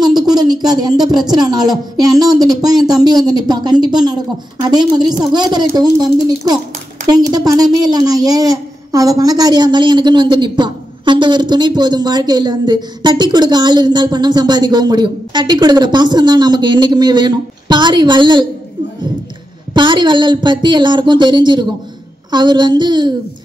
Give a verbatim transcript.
வந்து கூட நிற்காது. எந்த பிரச்சனைனாலும் என் அண்ணன் வந்து நிற்பான், என் தம்பி வந்து நிற்பான், கண்டிப்பாக நடக்கும். அதே மாதிரி சகோதரத்துவம் வந்து நிற்கும். என்கிட்ட பணமே இல்லை, நான் ஏழை, அவள் பணக்காரியாக இருந்தாலும் எனக்குன்னு வந்து நிற்பான். அந்த ஒரு துணை போதும். வாழ்க்கையில் வந்து தட்டி கொடுக்க ஆள் இருந்தால் பணம் சம்பாதிக்கவும் முடியும். தட்டி கொடுக்குற பாசம் தான் நமக்கு என்றைக்குமே வேணும். பாரி வள்ளல் பாரி வள்ளல் பற்றி எல்லாருக்கும் தெரிஞ்சிருக்கும். அவர் வந்து